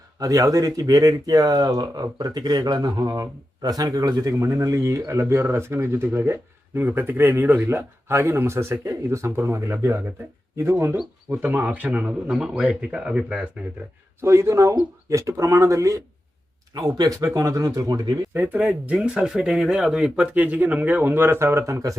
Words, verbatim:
ಅದು ಯಾವುದೇ ರೀತಿ ಬೇರೆ ರೀತಿಯ ಪ್ರತಿಕ್ರಿಯೆಗಳನ್ನು ರಾಸಾಯನಿಕಗಳ ಜೊತೆಗೆ ಮಣ್ಣಿನಲ್ಲಿ ಲಭ್ಯವಿರೋ ರಾಸಾಯನಿಕ ಜೊತೆಗಳಿಗೆ ನಿಮಗೆ ಪ್ರತಿಕ್ರಿಯೆ ನೀಡೋದಿಲ್ಲ. ಹಾಗೆ ನಮ್ಮ ಸಸ್ಯಕ್ಕೆ ಇದು ಸಂಪೂರ್ಣವಾಗಿ ಲಭ್ಯವಾಗುತ್ತೆ. ಇದು ಒಂದು ಉತ್ತಮ ಆಪ್ಷನ್ ಅನ್ನೋದು ನಮ್ಮ ವೈಯಕ್ತಿಕ ಅಭಿಪ್ರಾಯ ಸ್ನೇಹಿತರೆ. ಸೊ ಇದು ನಾವು ಎಷ್ಟು ಪ್ರಮಾಣದಲ್ಲಿ ನಾವು ಉಪಯೋಗಿಸಬೇಕು ಅನ್ನೋದನ್ನು ತಿಳ್ಕೊಂಡಿದ್ದೀವಿ ಸ್ನೇಹಿತರೆ. ಜಿಂಕ್ ಸಲ್ಫೇಟ್ ಏನಿದೆ ಅದು ಇಪ್ಪತ್ತು ಕೆ ಜಿಗೆ ನಮಗೆ ಒಂದೂವರೆ ಸಾವಿರ ತನಕ